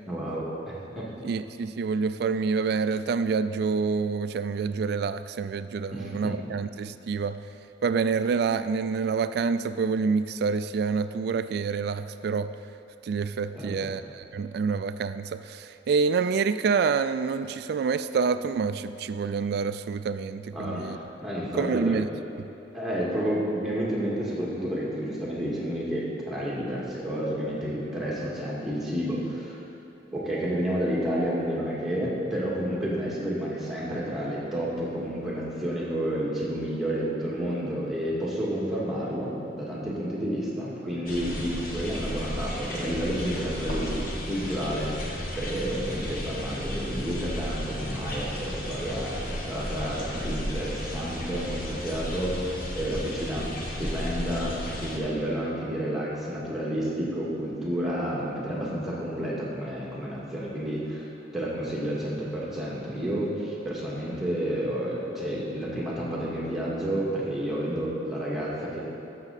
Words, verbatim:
Wow. Sì, sì, sì, voglio farmi, vabbè, in realtà è un viaggio, cioè un viaggio relax, è un viaggio da una vacanza estiva. Poi nel rela- nel- nella vacanza poi voglio mixare sia natura che relax, però a tutti gli effetti è, è una vacanza. E in America non ci sono mai stato, ma ci, ci voglio andare assolutamente, quindi Ah, ah, come infatti, il vabbè. Messico. Eh, proprio, mi è venuto in mente soprattutto perché tu giustamente dicendomi che tra le diverse cose ovviamente che ti interessano c'è anche il cibo. Ok, che noi veniamo dall'Italia, quindi non è che, però comunque il Messico rimane sempre tra le top comunque nazioni con il cibo migliore di tutto il mondo e posso confermarlo da tanti punti di vista, quindi ti dico quella è una buona tappa, sia a livello comunque naturalistico che culturale, perché ovviamente parlando di Yucatan, come Maya, c'è la storia che è stata incredibile, santo, iniziato, eh, la cucina stupenda, quindi a livello anche di relax naturalistico, cultura, anche abbastanza completa come, come nazione, quindi te la consiglio al cento per cento. Io personalmente, eh, cioè, la prima tappa del mio viaggio, perché io avendo la ragazza che